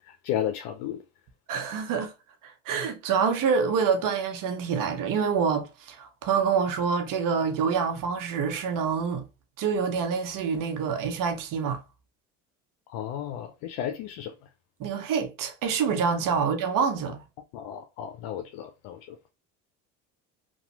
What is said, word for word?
这样的强度的。主要是为了锻炼身体来着，因为我朋友跟我说，这个有氧方式是能就有点类似于那个 H I T 嘛，哦，H I T 是什么呀？那个 H I I T，哎，是不是这样叫啊？我有点忘记了。哦哦，那我知道了，那我知道了。